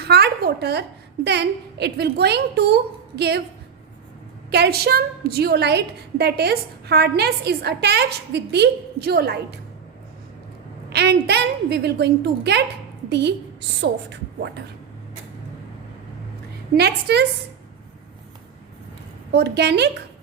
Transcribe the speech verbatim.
hard water, then it will going to give calcium zeolite, that is hardness is attached with the zeolite, and then we will going to get the soft water. Next is organic